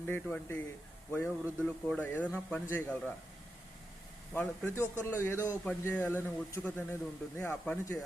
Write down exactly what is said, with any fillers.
ఉండేటువంటి వయోవృద్ధులు కూడా ఏదైనా పని చేయగలరా? వాళ్ళు ప్రతి ఒక్కరిలో ఏదో పని చేయాలని ఉత్సుకత అనేది ఉంటుంది. ఆ పని చే